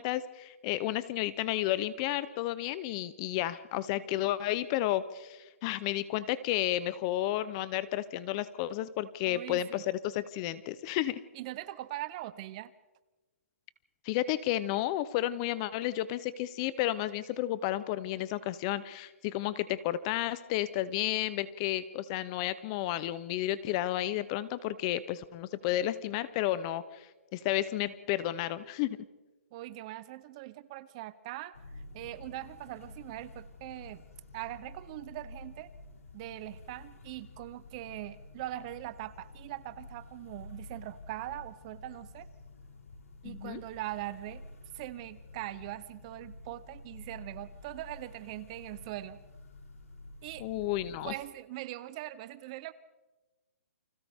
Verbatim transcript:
eh, una señorita me ayudó a limpiar, todo bien y, y ya, o sea, quedó ahí, pero ah, me di cuenta que mejor no andar trasteando las cosas porque Uy, pueden pasar sí. estos accidentes. ¿Y no te tocó pagar la botella? Fíjate que no, fueron muy amables. Yo pensé que sí, pero más bien se preocuparon por mí en esa ocasión. Así como que te cortaste, estás bien, ver que, o sea, no haya como algún vidrio tirado ahí de pronto, porque pues uno se puede lastimar, pero no, esta vez me perdonaron. Uy, qué buena suerte tuviste porque acá eh, una vez me pasó algo similar y fue que agarré como un detergente del stand y como que lo agarré de la tapa y la tapa estaba como desenroscada o suelta, no sé. Y Ujú. cuando la agarré se me cayó así todo el pote y se regó todo el detergente en el suelo. Y Uy, no. pues me dio mucha vergüenza, entonces lo